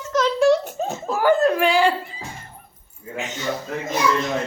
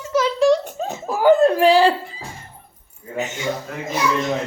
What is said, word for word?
What the man?